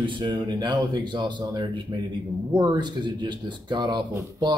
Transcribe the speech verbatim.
too soon, and now with the exhaust on there, it just made it even worse because it just this god awful bug.